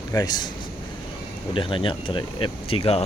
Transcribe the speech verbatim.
Guys, udah nanya F tiga